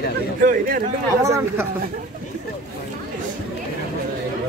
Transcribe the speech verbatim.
ini ada